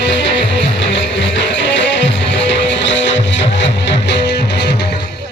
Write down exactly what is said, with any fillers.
(no speech)